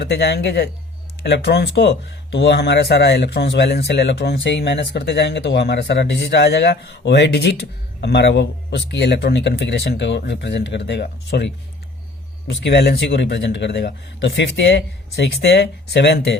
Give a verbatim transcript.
करते जाएंगे इलेक्ट्रॉन्स को, तो वो हमारा सारा इलेक्ट्रॉन्स वैलेंस इलेक्ट्रॉन से ही मैनेज करते जाएंगे, तो वो हमारा सारा डिजिट आ जाएगा। वही डिजिट हमारा वो उसकी इलेक्ट्रॉनिक कॉन्फ़िगरेशन को रिप्रेजेंट कर देगा, सॉरी उसकी वैलेंसी को रिप्रेजेंट कर देगा। तो फिफ्थ है, सिक्स्थ है, सेवेंथ है,